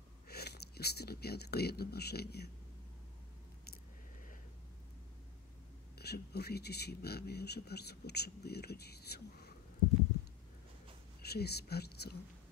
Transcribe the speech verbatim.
Justyna miała tylko jedno marzenie. Żeby powiedzieć jej mamie, że bardzo potrzebuje rodziców. Że jest bardzo